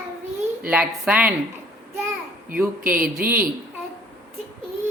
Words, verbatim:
Laksan U K G